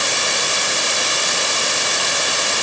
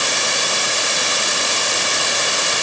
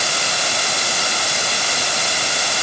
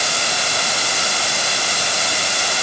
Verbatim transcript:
(no speech)